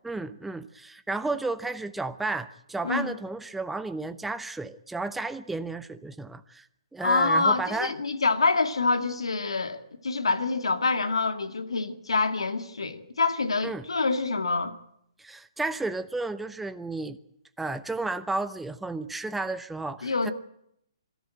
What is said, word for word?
嗯嗯，然后就开始搅拌，搅拌的嗯。同时往里面加水，只要加一点点水就行了。嗯，然后哦，就把它是你搅拌的时候，就是就是把这些搅拌，然后你就可以加点水，加水的嗯。作用是什么？加水的作用就是你，呃，蒸完包子以后，你吃它的时候，它有